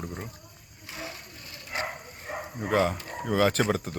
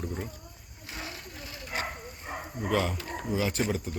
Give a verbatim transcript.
ಹುಡುಗರು ಇವಾಗ ಇವಾಗ ಆಚೆ ಬರ್ತದೆ.